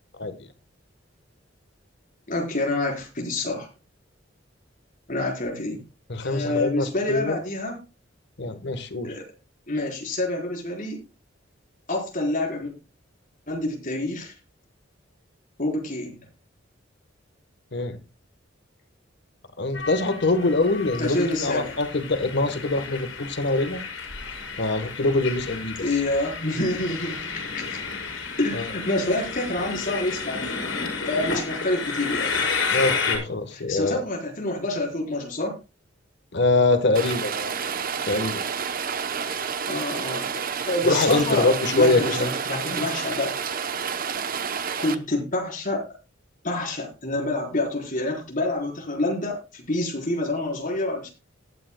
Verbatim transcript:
عادي يعني. اوكي انا معاك في دي الصراحه، انا معاك في دي. الخامس احنا آه قلنا بالنسبه لي بقى تقريبا. بعديها، يعني ماشي قول. آه ماشي السابع بقى بالنسبه لي افضل لاعب عندي في التاريخ روبي كين. مم. انا كنت عايز احط هوجو الاول لان روبي تشويق كين السابع. قعدت دقت ناقصه كده راح ليفربول سنه ورجع، فهحط روبي لويس ام بي بس. ايوه اه ماشي، وقت كان كان عندي الصراحه يسمع، فمش مختلف كتير يعني. اوكي خلاص بس هو آه. سابقا كان ألفين وحداشر ألفين واتناشر صح؟ آه تقريبا تقريبا. آه. وراح الانتر بالصراحه برضه شويه لا بس كده. انا كنت بعشق بقى، كنت بعشق بعشق ان انا بلعب بيها طول فيها. يعني انا كنت بلعب منتخب هولندا في بيس وفيفا زمان وانا صغير، مش